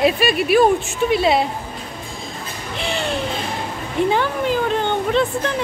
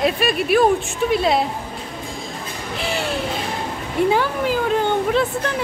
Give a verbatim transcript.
Efe gidiyor, uçtu bile. İnanmıyorum. Burası da ne?